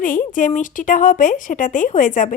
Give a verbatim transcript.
যে মিষ্টিটা হবে সেটাতেই হয়ে যাবে।